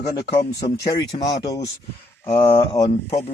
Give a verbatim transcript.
Going to come some cherry tomatoes uh, on probably